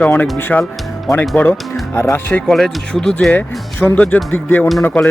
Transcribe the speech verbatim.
অনেক বিশাল, অনেক বড়। আর রাজশাহী কলেজ শুধু যে সৌন্দর্যের দিক দিয়ে অন্যান্য কলেজ